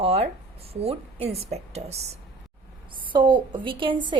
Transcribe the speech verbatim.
or food inspectors. So we can say